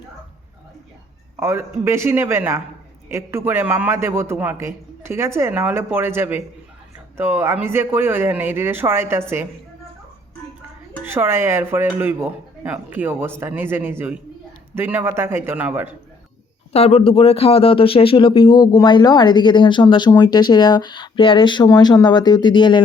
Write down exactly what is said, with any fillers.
और बेशी नेबे ना एकटू करे माम्मा देबो तुम्हाके ठीक आछे ना होले पड़े जाबे तो आमी जे करी ओई देखেন एडिरे सराइताছে सराई एर परे लইব কি অবস্থা নিজে নিজেই দুইনা পাতা খাইতো না আবার তারপর দুপুরে খাওয়া দাওয়া তো শেষ হলো পিহু ঘুমাইলো আর এদিকে দেখেন সন্ধ্যা সময়টা সেরা প্রেয়ারের সময় সন্ধ্যাবাতি উতি দিয়ে